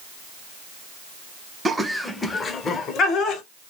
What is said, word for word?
(no speech)